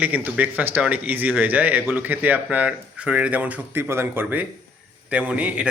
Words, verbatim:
কিন্তু ব্রেকফাস্টটা অনেক ইজি হয়ে যায়। এগুলো খেতে আপনার শরীরে যেমন শক্তি প্রদান করবে তেমনি এটা